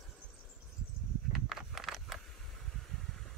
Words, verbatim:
(no speech)